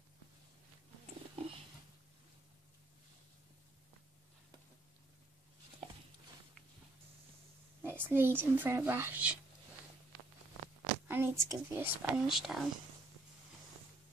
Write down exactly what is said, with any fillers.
Let's lead him for a brush. I need to give you a sponge down.